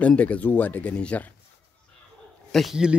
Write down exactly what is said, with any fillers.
dan daga zuwa daga Nijar ta hili